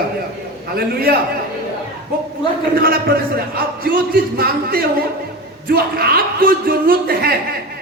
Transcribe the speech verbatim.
Hallelujah. वो पूरा करने वाला परमेश्वर है। आप जो चीज मांगते हो, जो आपको जरूरत है,